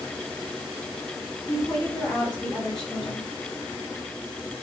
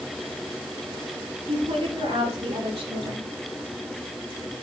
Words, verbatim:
He pointed her out to the other children.